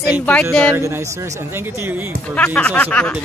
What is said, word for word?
Thank invite you to them. The organizers, and thank you to you, Eve, for being so supportive.